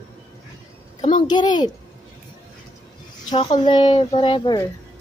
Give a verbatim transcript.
Come on, get it! Chocolate, whatever.